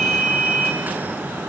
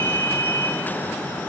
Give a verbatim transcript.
(no speech)